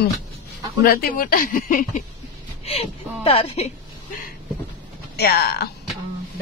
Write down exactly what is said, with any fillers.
Nih, aku berarti Bunda oh. tarik. Ya. Oh.